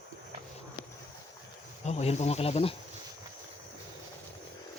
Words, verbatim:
Oh, ayun pa mga kalaban, no?